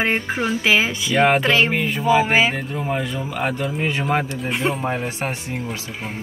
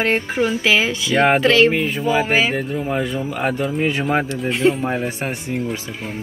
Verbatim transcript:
Crunte și trei vome. A dormit jumătate de drum, a dormit jumătate de drum, m-ai lăsat singur să conduc.